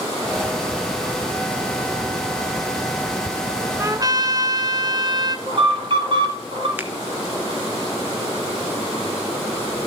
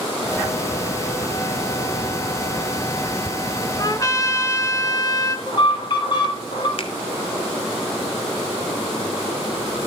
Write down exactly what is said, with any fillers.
(no speech)